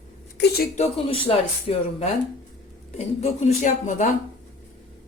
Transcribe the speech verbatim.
Küçük dokunuşlar istiyorum ben. Ben dokunuş yapmadan